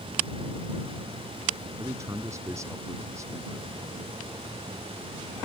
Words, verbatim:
How do you turn this face upward with this lever?